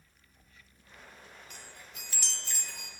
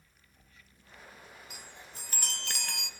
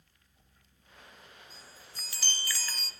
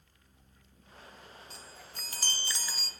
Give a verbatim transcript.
(no speech)